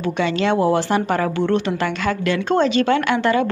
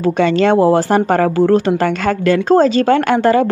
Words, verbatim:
Bukannya wawasan para buruh tentang hak dan kewajiban antara